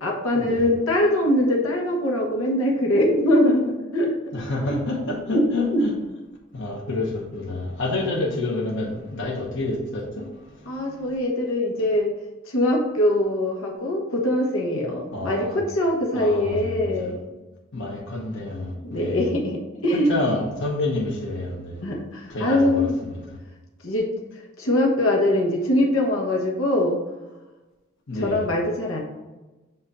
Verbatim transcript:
아빠는 딸도 없는데 딸 바보라고 맨날 그래. 아, 그러셨구나. 아들들은 지금 그러면 나이가 어떻게 됐었죠? 아, 저희 애들은 이제 중학교하고 고등학생이에요. 많이 어, 컸죠, 그 아, 사이에. 참, 많이 컸네요. 네. 네. 한참 선배님이시네요. 네. 제가 아직 아유, 멀었습니다. 이제 중학교 아들은 이제 중이병 와가지고 저랑 네. 말도 잘 안